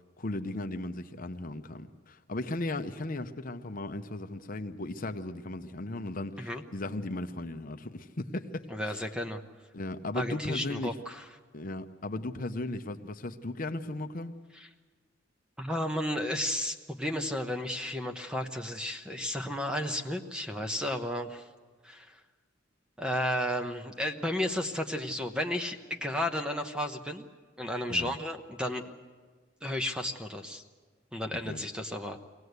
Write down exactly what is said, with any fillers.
coole Dinge, die man sich anhören kann. Aber ich kann dir ja, ich kann dir ja später einfach mal ein, zwei Sachen zeigen, wo ich sage, so, die kann man sich anhören und dann mhm. die Sachen, die meine Freundin hört. Ja, sehr gerne. Ja, aber argentinischen Rock. Ja, aber du persönlich, was, was hörst du gerne für Mucke? Ah, man, das Problem ist, wenn mich jemand fragt, dass ich, ich sage immer alles Mögliche, weißt du, aber ähm, äh, bei mir ist das tatsächlich so, wenn ich gerade in einer Phase bin, in einem Genre, dann höre ich fast nur das. Und dann ändert sich das aber